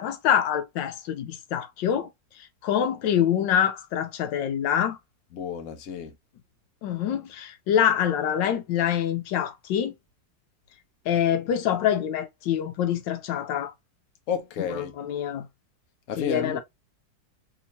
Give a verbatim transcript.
pasta al pesto di pistacchio, compri una stracciatella. Buona, sì. Mhm. La, allora, la, la impiatti e poi sopra gli metti un po' di stracciata. Ok. Mamma mia, Alla ti fine viene l- una...